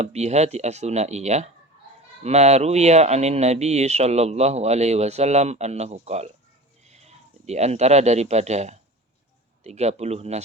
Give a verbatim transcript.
bihati as-sunaiyah ma ruwiya 'anin nabiy sallallahu alaihi wasallam annahu qala. Di antara daripada tiga puluh nas